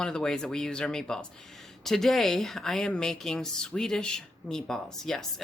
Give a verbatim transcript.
one of the ways that we use our meatballs. Today, I am making Swedish meatballs. Yes.